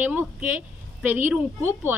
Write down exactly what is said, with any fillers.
Tenemos que pedir un cupo